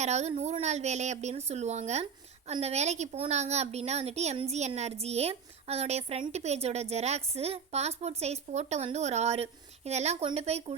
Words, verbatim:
யாராவது நூறு நாள் வேலை அப்படின்னு சொல்லுவாங்க. அந்த வேலைக்கு போனாங்க அப்படின்னா வந்துட்டு எம்ஜிஎன்ஆர்ஜிஏ, அதோடைய front பேஜோட xerox, passport size photo வந்து ஒரு ஆறு, இதெல்லாம் கொண்டு போய்